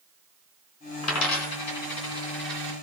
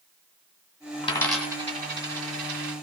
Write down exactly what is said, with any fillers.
(no speech)